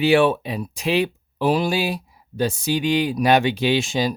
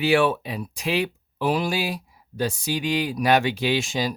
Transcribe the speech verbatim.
video and tape only. The C D navigation